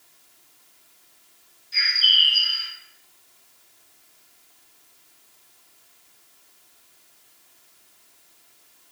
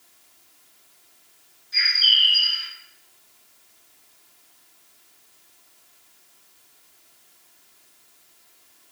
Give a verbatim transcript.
(no speech)